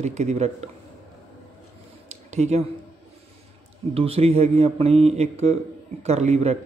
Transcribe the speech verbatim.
तरीके की वरैक्ट, ठीक है। दूसरी हैगी अपनी एक करली वरैक्ट,